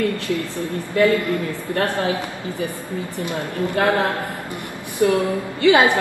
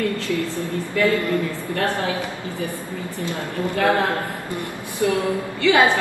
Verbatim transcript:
trade, so he's barely doing it. So that's why he's a security man in Ghana. So you guys